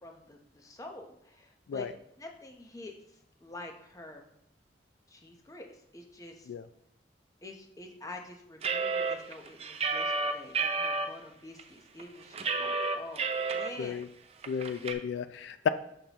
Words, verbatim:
from the, the soul. But Right. nothing hits like her cheese grits. It's just Yeah. it's it I just remember it as though it was yesterday, and her butter biscuits. It was just like, oh man. Very, very good. Yeah. That